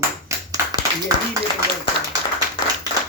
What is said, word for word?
Y allí le